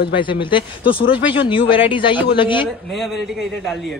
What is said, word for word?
सूरज भाई से मिलते। तो सूरज भाई जो न्यू वेराइटीज आई है वो लगी है, नया वेराइटी का इधर डाल दिया